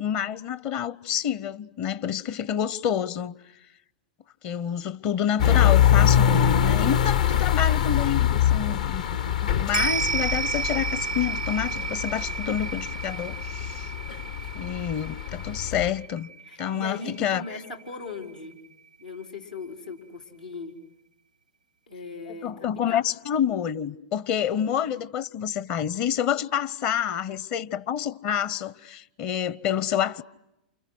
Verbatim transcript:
mais natural possível, né? Por isso que fica gostoso, porque eu uso tudo natural, eu faço tudo, né? E não dá muito trabalho também, assim, mas que vai dar você tirar a casquinha do tomate, depois você bate tudo no liquidificador e tá tudo certo. Então E a ela gente fica. começa por onde? Eu não sei se eu, se eu consegui é, Eu, eu captar. começo pelo molho, porque o molho, depois que você faz isso, eu vou te passar a receita passo a passo, eh, pelo seu WhatsApp.